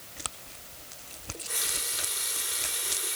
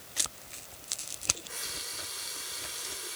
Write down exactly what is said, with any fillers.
(no speech)